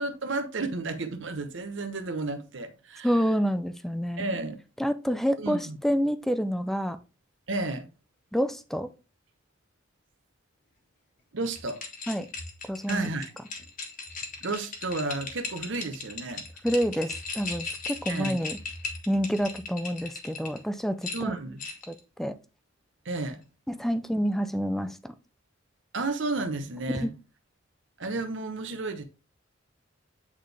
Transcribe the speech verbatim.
っと待ってるんだけど、まだ全然出てこなくて。そうなんですよね。ええ、で、あと並行しうん、て見てるのが、ええ、ロスト。ロスト。はいはい。ご存知はい。ですか？ロストは結構古いですよね。古いです。多分結構前ええ、に人気だったと思うんですけど、私はずっそうと見てなんです。なくって、ええ。で最近見始めました。ああ、そうなんですね。あれはもう面白いで